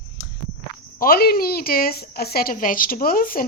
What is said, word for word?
All you need is a set of vegetables and